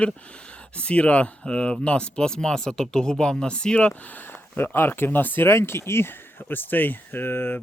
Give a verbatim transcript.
Сіра в нас пластмаса, тобто губа в нас сіра, арки в нас сіренькі і ось цей